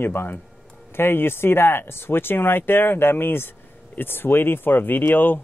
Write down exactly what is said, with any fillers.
button. Okay, you see that switching right there? That means it's waiting for a video